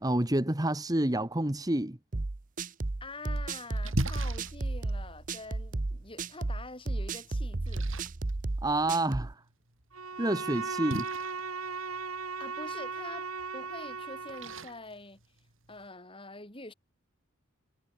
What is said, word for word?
呃，我觉得它是遥控器。啊，靠近了，跟有它答案是有一个气字。啊，热水器。啊，不是，它不会出现在呃浴。